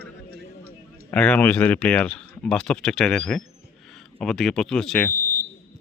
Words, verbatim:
এগারো নম্বর সাদের প্লেয়ার বাস্তব টেক্সটাইলের হয়ে অপরদিকে প্রস্তুত হচ্ছে